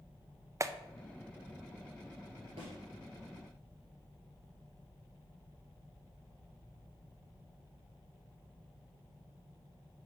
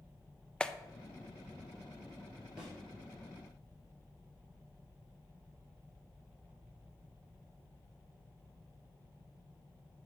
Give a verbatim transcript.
(no speech)